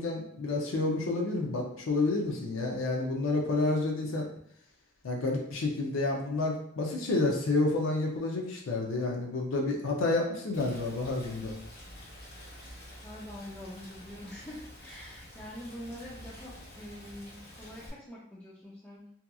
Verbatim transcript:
biraz şey olmuş olabilir mi? Batmış olabilir misin ya? Yani bunlara para harcadıysan ya garip bir şekilde ya bunlar basit şeyler S E O falan yapılacak işlerdi. Yani burada bir hata yapmışsın galiba Bahar'cığım. Galiba öyle olmuş diyorum. Yani bunlara bir defa e, kolay kaçmak mı diyorsun sen?